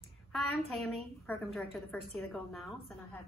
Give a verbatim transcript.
Hi, I'm Tammy, Program Director of the First Tee of the Golden Owls, and I have